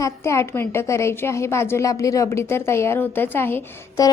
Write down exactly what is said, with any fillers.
सात ते आठ मिनटं करायची आहे. बाजूला आपली रबडी तर तयार होतच आहे. तर